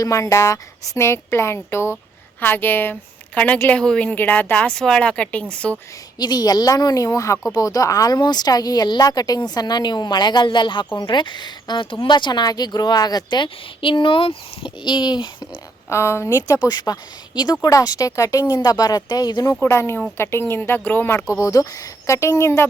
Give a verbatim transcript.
ಮಂಡ, snake plant, ಹಾಗೆ ಕಣಗ್ಲೆ ಹೂವಿನ ಗಿಡ, ದಾಸವಾಳ ಕಟ್ಟಿಂಗ್ಸು, ಇದು ಎಲ್ಲನೂ ನೀವು ಹಾಕೋಬೋದು. ಆಲ್ಮೋಸ್ಟ್ ಆಗಿ ಎಲ್ಲ ಕಟ್ಟಿಂಗ್ಸನ್ನು ನೀವು ಮಳೆಗಾಲದಲ್ಲಿ ಹಾಕ್ಕೊಂಡ್ರೆ ತುಂಬ ಚೆನ್ನಾಗಿ ಗ್ರೋ ಆಗುತ್ತೆ. ಇನ್ನು ಈ ನಿತ್ಯ ಪುಷ್ಪ ಇದು ಕೂಡ ಅಷ್ಟೇ ಕಟಿಂಗಿಂದ ಬರುತ್ತೆ. ಇದನ್ನು ಕೂಡ ನೀವು ಕಟಿಂಗಿಂದ ಗ್ರೋ ಮಾಡ್ಕೋಬೋದು. ಕಟಿಂಗಿಂದ